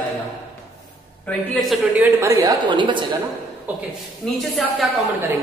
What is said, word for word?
आएगा। अट्ठाईस से अट्ठाईस मर गया तो वन ही बचेगा ना। ओके, नीचे से आप क्या कॉमन करेंगे,